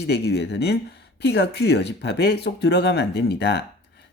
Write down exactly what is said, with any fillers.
되기 위해서는 P가 Q 여집합에 쏙 들어가면 안 됩니다.